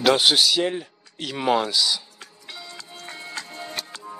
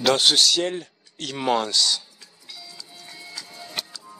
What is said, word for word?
Dans ce ciel immense,